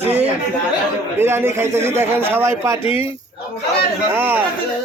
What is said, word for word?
বিরিয়ানি খাইতেছি দেখেন সবাই পার্টি। হ্যাঁ